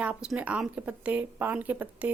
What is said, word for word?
आप उसमें आम के पत्ते, पान के पत्ते